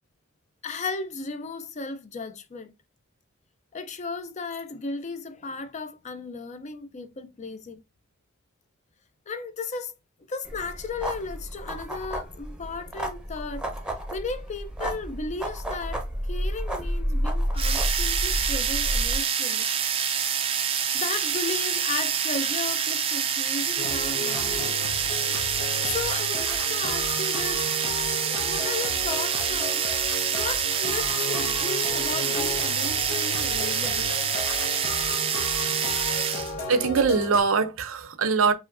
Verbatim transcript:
helps remove self judgment. It shows that guilt is a part of unlearning people pleasing. And this is this naturally leads to another important thought. Many people believe that caring means being constantly present emotionally. That belief adds pressure of like confusing our life. So I would like to ask you this: what are your thoughts on what myths exist about being emotionally available? I think a lot, a lot